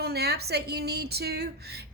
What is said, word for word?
naps that you need to.